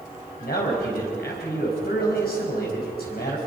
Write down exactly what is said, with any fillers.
Now repeat it after you have thoroughly assimilated its matter.